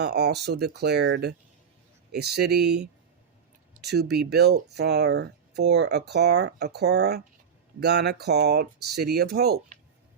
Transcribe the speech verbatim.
also declared a city to be built for, for Accra, Accra, Ghana, called City of Hope.